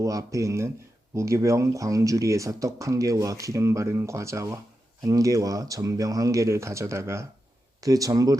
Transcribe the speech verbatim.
앞에 있는 무교병 광주리에서 떡 한 개와 기름 바른 과자와 한 개와 전병 한 개를 가져다가 그 전부를